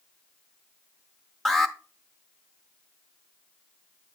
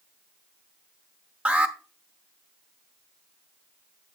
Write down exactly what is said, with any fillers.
(no speech)